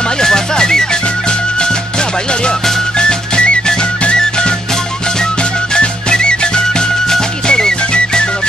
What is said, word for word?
María Wasabi. Mira, bailar ya.